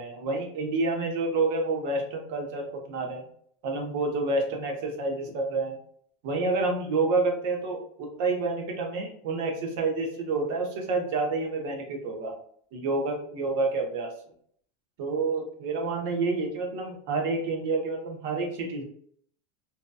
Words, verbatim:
वहीं इंडिया में जो लोग हैं वो वेस्टर्न कल्चर को अपना रहे हैं, मतलब वो जो वेस्टर्न एक्सरसाइजेस कर रहे हैं। वहीं अगर हम योगा करते हैं तो उतना ही बेनिफिट हमें उन एक्सरसाइजेस से जो होता है उससे शायद ज़्यादा ही हमें बेनिफिट होगा योगा योगा के अभ्यास से। तो मेरा मानना यही है कि मतलब हर एक इंडिया के मतलब हर एक सिटी